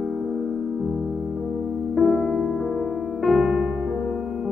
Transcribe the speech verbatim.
(no speech)